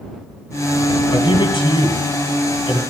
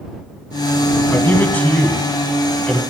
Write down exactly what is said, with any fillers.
I give it to you, and